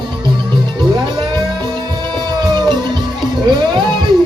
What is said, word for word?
(no speech)